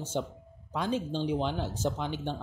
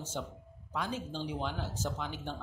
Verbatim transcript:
sa panig ng liwanag, sa panig ng